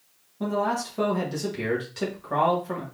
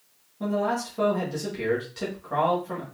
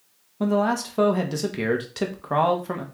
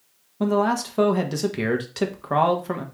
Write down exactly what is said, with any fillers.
When the last foe had disappeared, Tip crawled from